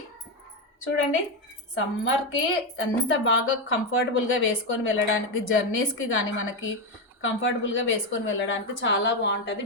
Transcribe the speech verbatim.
చూడండి సమ్మర్కి ఎంత బాగా కంఫర్టబుల్గా వేసుకొని వెళ్ళడానికి, జర్నీస్కి కానీ మనకి కంఫర్టబుల్గా వేసుకొని వెళ్ళడానికి చాలా బాగుంటుంది.